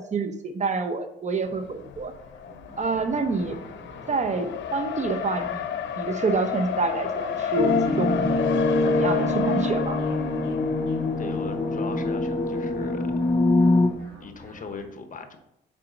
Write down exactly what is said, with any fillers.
期旅行，当然我我也会回国。呃，那你在当地的话，你你的社交圈子大概就是集中怎么样的？是同学吗？对，我主要社交圈就是以同学为主吧，